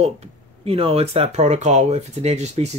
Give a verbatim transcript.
you know, it's that protocol. If it's an endangered species,